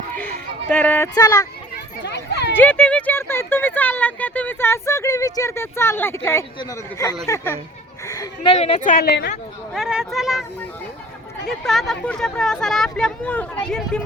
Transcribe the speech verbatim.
तर चला जे ते विचारताय तुम्ही चाललात का, तुम्ही सगळे विचारते चाललाय काय, नवीनच चाललंय ना. तर चला निघतो आता पुढच्या प्रवासाला आपल्या मूळ जिंती